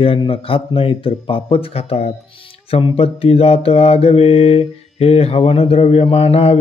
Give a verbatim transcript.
अन्न खात नाही तर पापच खातात. संपत्ती जात आगवे हे हवन द्रव्य मानावे.